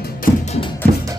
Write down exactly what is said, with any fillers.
(no speech)